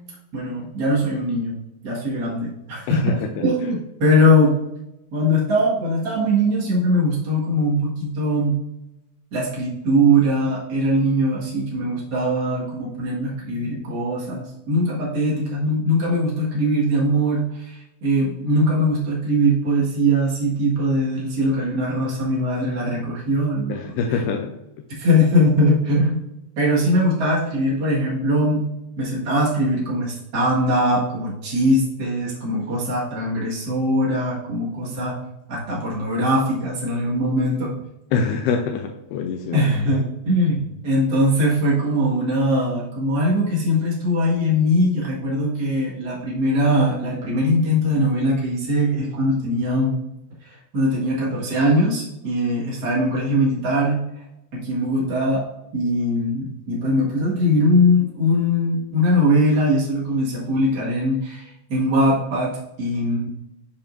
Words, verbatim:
Bueno, ya no soy un niño, ya soy grande. Pero cuando estaba, cuando estaba muy niño siempre me gustó como un poquito la escritura, era el niño así que me gustaba como ponerme a escribir cosas, nunca patéticas, nu- nunca me gustó escribir de amor, eh, nunca me gustó escribir poesía así tipo de, del cielo cayó una rosa, mi madre la recogió, no. Pero sí me gustaba escribir, por ejemplo, me sentaba a escribir como stand-up, como chistes, como cosas transgresoras, como cosas hasta pornográficas en algún momento. Buenísimo. Entonces fue como una, como algo que siempre estuvo ahí en mí. Y recuerdo que la primera, la- el primer intento de novela que hice es cuando tenía, cuando tenía catorce años y eh, estaba en un colegio militar aquí en Bogotá y, y pues me puse a escribir un, un- una novela y eso lo comencé a publicar en, en Wattpad y